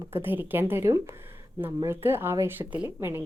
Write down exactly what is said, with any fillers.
നമുക്ക് ധരിക്കാൻ തരും. നമ്മൾക്ക് ആവേശത്തിൽ വേണമെങ്കിൽ